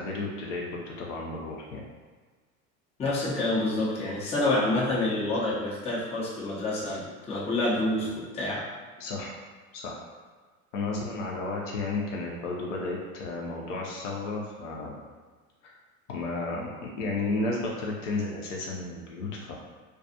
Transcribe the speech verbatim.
حلو ابتدائي كنت طبعًا باروح يعني. نفس الكلام بالضبط، يعني الثانوي عامةً الوضع بيختلف خالص في المدرسة، بتبقى كلّها دروس وبتاع. صح، صح. أنا أصلًا على وقتي يعني كانت برضه بدأت موضوع الثورة، ف ما يعني الناس بطّلت تنزل أساسًا من البيوت ف